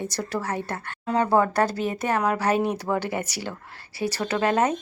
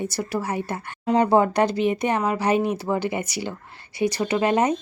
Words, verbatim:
এই ছোট্ট ভাইটা আমার বড়দার বিয়েতে আমার ভাই নিতবর গেছিলো সেই ছোটোবেলায়